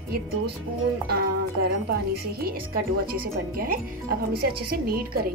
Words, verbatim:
ये दो स्पून गर्म पानी से ही इसका डो अच्छे से बन गया है। अब हम इसे अच्छे से नीड करेंगे।